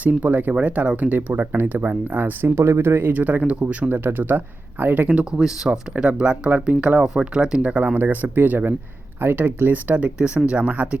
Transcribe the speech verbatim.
Simple একেবারে, তারাও কিন্তু এই প্রোডাক্টটা নিতে পারেন। সিম্পলের ভিতরে এই জুতাটা কিন্তু খুবই সুন্দর একটা জুতা, আর এটা কিন্তু খুবই সফট। এটা black colour, pink colour, off white colour, তিনটা কালার আমাদের কাছে পেয়ে যাবেন। আর এটার গ্লেসটা দেখতেছেন যে আমার হাতে